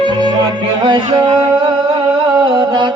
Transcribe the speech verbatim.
Makin besar